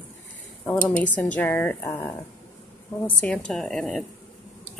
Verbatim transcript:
a little mason jar, uh, little Santa in it.